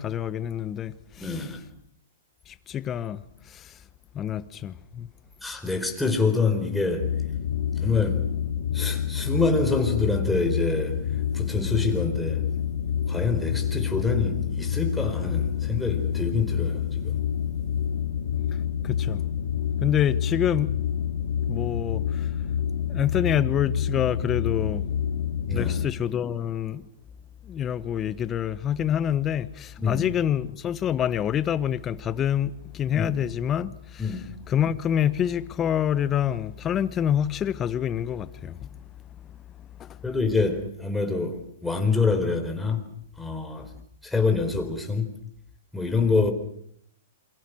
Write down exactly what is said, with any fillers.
가져가긴 했는데 네. 쉽지가 않았죠. 넥스트 조던 이게 정말 수, 수많은 선수들한테 이제 붙은 수식어인데 과연 넥스트 조던이 있을까 하는 생각이 들긴 들어요 지금. 그쵸. 근데 지금 뭐 앤서니 에드워즈가 그래도 네. 넥스트 조던이라고 얘기를 하긴 하는데 음. 아직은 선수가 많이 어리다 보니까 다듬긴 해야 음. 되지만 음. 그만큼의 피지컬이랑 탤런트는 확실히 가지고 있는 것 같아요. 그래도 이제 아무래도 왕조라 그래야 되나? 어, 세 번 연속 우승 뭐 이런 거